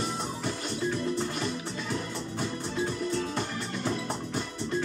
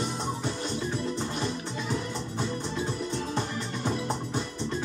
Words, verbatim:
(no speech)